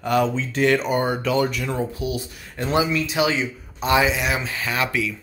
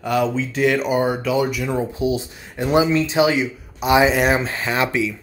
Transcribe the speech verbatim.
uh, we did our Dollar General pulls. And let me tell you, I am happy.